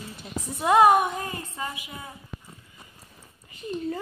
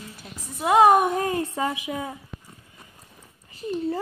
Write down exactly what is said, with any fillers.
Texas. Oh, hey, Sasha. She loves